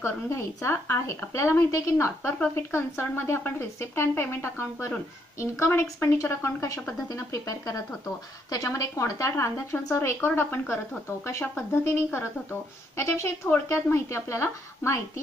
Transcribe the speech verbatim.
करून घ्यायचा आहे। आपल्याला माहिती आहे की नॉट फॉर प्रॉफिट कन्सर्न मध्ये आपण रिसिप्ट अँड पेमेंट अकाउंट वरून इन्कम अँड एक्सपेंडिचर अकाउंट कशा पद्धतीने प्रिपेअर करत होतो, त्याच्यामध्ये कोणत्या ट्रान्झॅक्शनचं रेकॉर्ड आपण करत होतो, कशा पद्धतीने करत होतो याच्याविषयी थोडक्यात माहिती आपल्याला माहिती